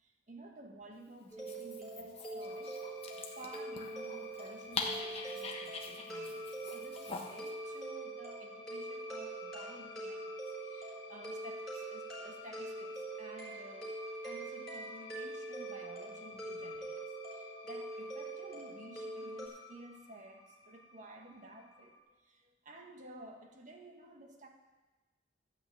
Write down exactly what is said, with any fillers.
You know, the volume of genuine data storage far beyond traditional database that we handle. So this led to the integration of bioinformatics, uh, statistics, uh, statistics and uh, and also the computational biology into the genetics that effectively reshaped the skill sets required in that field. And uh, today, you know, the